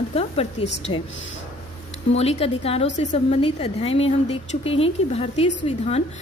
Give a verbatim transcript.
का प्रतिष्ठ है। मौलिक अधिकारों से संबंधित अध्याय में हम देख चुके हैं कि भारतीय संविधान